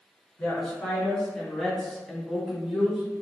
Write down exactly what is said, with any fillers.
There are spiders and rats and walking mules.